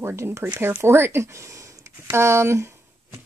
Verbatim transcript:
or didn't prepare for it. Um,